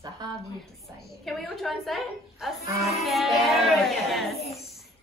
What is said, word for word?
So how have you decided? Can we all try and say it? Asparagus.